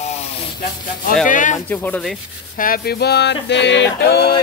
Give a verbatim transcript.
okay మంచి ఫోటోది happy birthday to